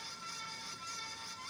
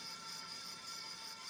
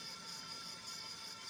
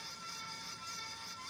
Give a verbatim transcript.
(no speech)